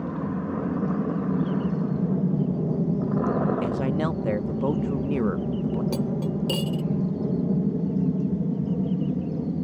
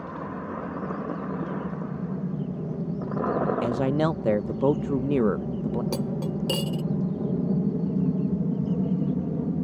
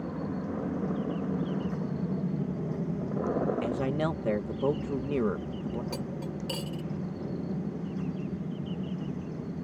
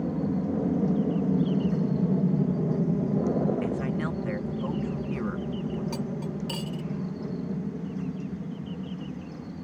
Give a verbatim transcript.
As I knelt there, the boat drew nearer.